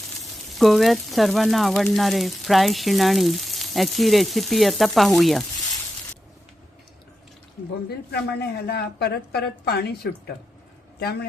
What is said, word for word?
गोव्यात सर्वांना आवडणारे फ्राय शिणाणी याची रेसिपी आता पाहूया। बोंबीलप्रमाणे ह्याला परत परत पाणी सुटतं, त्यामुळे